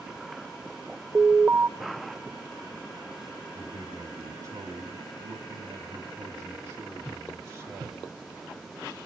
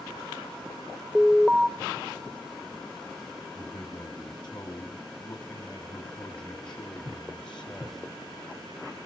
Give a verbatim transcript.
The villager toad, looking at her fuzzy children, said,